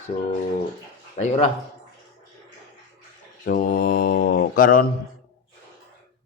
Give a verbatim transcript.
So layo ra. So karon